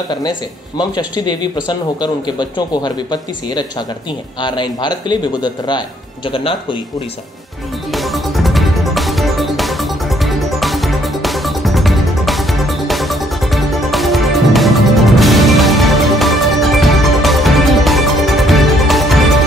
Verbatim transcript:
करने से मम षष्ठी देवी प्रसन्न होकर उनके बच्चों को हर विपत्ति से रक्षा करती हैं। आर नाइन भारत के लिए विभुदत्त राय, जगन्नाथपुरी, उड़ीसा।